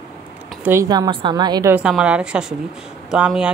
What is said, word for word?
তো এই যে আমার সানা, এটা হচ্ছে আমার আরেক শাশুড়ি। তো আমি